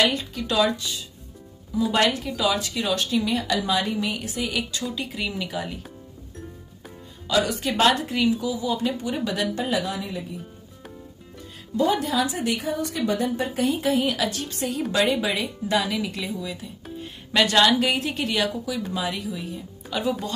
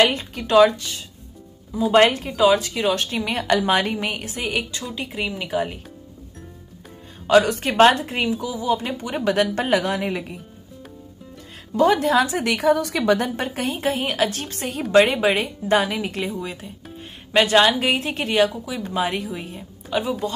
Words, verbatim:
Mobile की torch mobile की torch की रोशनी में अलमारी में इसे एक छोटी क्रीम निकाली और उसके बाद क्रीम को वो अपने पूरे बदन पर लगाने लगी। बहुत ध्यान से देखा तो उसके बदन पर कहीं कहीं अजीब से ही बड़े बड़े दाने निकले हुए थे। मैं जान गई थी कि रिया को कोई बीमारी हुई है और वो बहुत